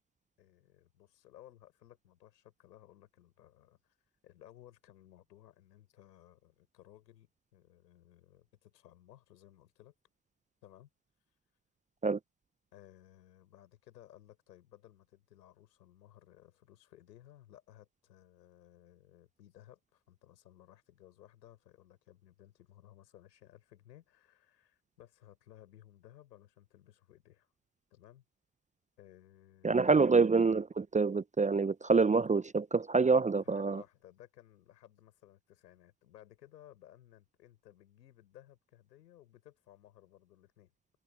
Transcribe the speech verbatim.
إيه، بص الأول هقفل لك موضوع الشبكة ده. هقول لك ال- الأول كان الموضوع إن أنت كراجل آه، بتدفع المهر زي ما قلت لك. تمام. حلو. آه بعد كده قال لك طيب بدل ما تدي العروسة المهر فلوس في ايديها، لا هات آه بيه ذهب. فانت مثلا لو رايح تتجوز واحدة فيقول لك يا ابني بنتي مهرها مثلا عشرين ألف جنيه، بس هات لها بيهم ذهب علشان تلبسه في ايديها. تمام. يعني حلو. آه طيب انك بت, بت يعني بتخلي المهر والشبكة في حاجة واحدة ف في حاجة واحدة. ده كان لحد مثلا التسعينات. بعد كده بقى ان انت انت بتجيب الذهب كهدية وبتدفع مهر برضو الاتنين.